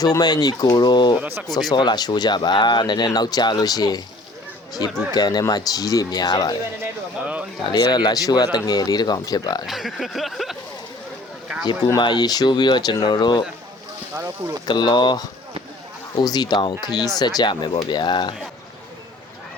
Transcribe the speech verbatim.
ထိုးမဲ့ညီကိုတို့စောစောလာရှိုးကြပါနည်းနည်းနောက်ကျလို့ရှိရင်ရေပူကန်ထဲမှာကြီးတွေများပါတယ်ဒါလေးကတော့လာရှိုးရတငယ်လေးတစ်ကောင်ဖြစ်ပါတယ်ရေပူမှာရေရှိုးပြီးတော့ကျွန်တော်တို့ကလောဦးစီတောင်ခရီးဆက်ကြမယ်ပေါ့ဗျာ